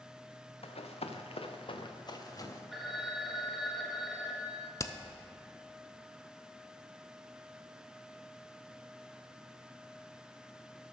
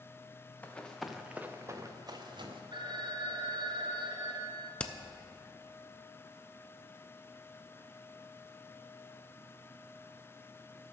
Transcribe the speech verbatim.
(no speech)